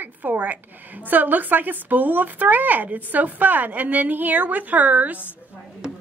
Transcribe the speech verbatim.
for it. So it looks like a spool of thread. It's so fun. And then here with hers,